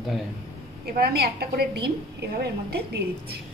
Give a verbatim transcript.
এবার আমি একটা করে ডিম এভাবে এর মধ্যে দিয়ে দিচ্ছি।